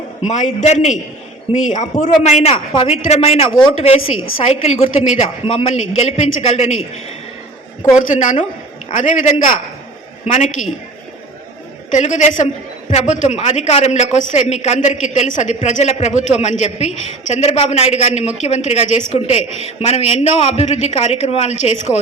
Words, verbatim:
మా ఇద్దరిని మీ అపూర్వమైన పవిత్రమైన ఓటు వేసి సైకిల్ గుర్తు మీద మమ్మల్ని గెలిపించగలరని కోరుతున్నాను. అదేవిధంగా మనకి తెలుగుదేశం ప్రభుత్వం అధికారంలోకి వస్తే మీకు అందరికీ తెలుసు అది ప్రజల ప్రభుత్వం అని చెప్పి చంద్రబాబు నాయుడు గారిని ముఖ్యమంత్రిగా చేసుకుంటే మనం ఎన్నో అభివృద్ధి కార్యక్రమాలు చేసుకోవచ్చు.